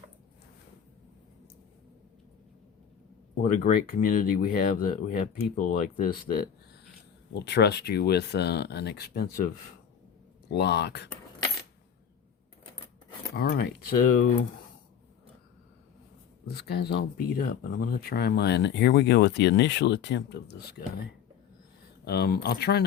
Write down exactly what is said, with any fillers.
what a great community we have, that we have people like this that will trust you with uh, an expensive lock. Alright, so this guy's all beat up, and I'm going to try mine. Here we go with the initial attempt of this guy. Um, I'll try not